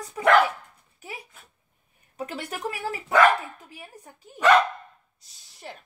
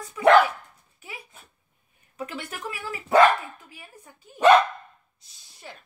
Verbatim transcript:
¿Por qué? ¿Qué? Porque me estoy comiendo mi pan y tú vienes aquí. Shut up.